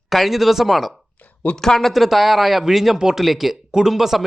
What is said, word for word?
കഴിഞ്ഞ ദിവസമാണ് ഉദ്ഘാടനത്തിന് തയ്യാറായ വിഴിഞ്ഞം പോർട്ടിലേക്ക് കുടുംബ